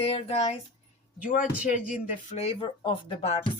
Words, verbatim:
There guys, you are changing the flavor of the box.